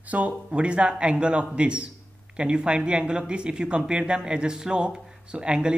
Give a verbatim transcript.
So what is the angle of this? Can you find the angle of this? If you compare them as a slope, so angle